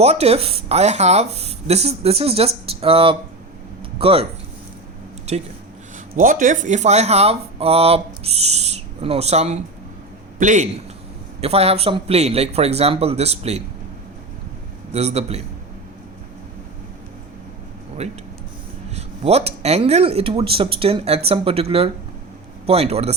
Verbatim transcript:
what if I have this is this is just a curve, ठीक है. What if if I have uh, you know some plane, if I have some plane, like for example this plane, this is the plane, right? What angle it would sustain at some particular point, or the